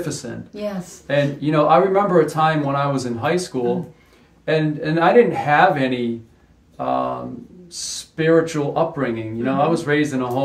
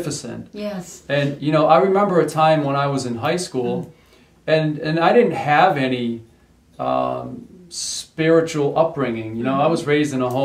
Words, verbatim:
magnificent. Yes. And, you know, I remember a time when I was in high school, mm. and, and I didn't have any um, spiritual upbringing. You know, mm-hmm. I was raised in a home